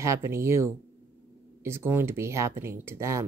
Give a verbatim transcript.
happen to you is going to be happening to them.